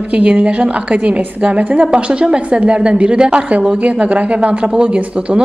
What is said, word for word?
ki, yeniləşən akademiya istiqamətində başlıca məqsədlərdən biri də arxeologiya, etnografiya və antropologiya institutunun